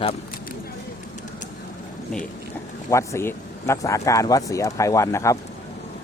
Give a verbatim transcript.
ครับนี่วัดศรีรักษาการวัดศรีอภัยวันนะครับ